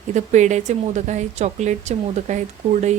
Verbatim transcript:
इथं पेड्याचे मोदक आहेत, चॉकलेटचे मोदक आहेत, कुरडई